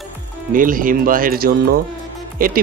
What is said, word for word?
নীল হিমবাহের জন্য এটি